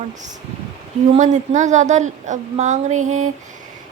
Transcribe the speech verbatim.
human इतना ज़्यादा मांग रहे हैं